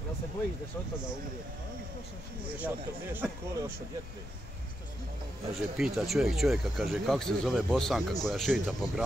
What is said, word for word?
Jel se bojiš da će od toga umrijeti? Niješ od kole još od djetli. Kaže, pita čovjek čovjeka, kaže, kako se zove Bosanka koja šeta po gradu?